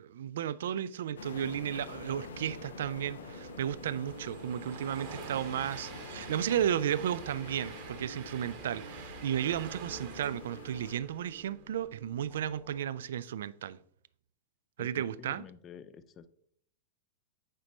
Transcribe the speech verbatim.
Bueno, todos los instrumentos, violines, la, las orquestas también, me gustan mucho. Como que últimamente he estado más... La música de los videojuegos también, porque es instrumental. Y me ayuda mucho a concentrarme. Cuando estoy leyendo, por ejemplo, es muy buena compañera música instrumental. ¿A ti te gusta? Efectivamente, esa-